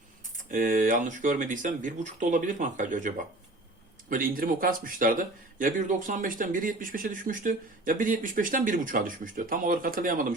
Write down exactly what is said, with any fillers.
Ee, yanlış görmediysem bir buçukta olabilir mi Hakkari acaba? Böyle indirim oku asmışlardı. Ya bir doksan beşten bir yetmiş beşe düşmüştü ya bir yetmiş beşten bir buçuğa düşmüştü. Tam olarak hatırlayamadım